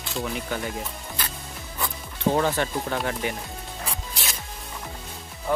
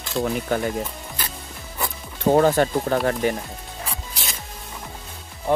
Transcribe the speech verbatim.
तो निकलेगा, थोड़ा सा टुकड़ा कर देना है।